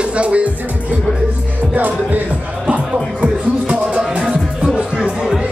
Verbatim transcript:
So it's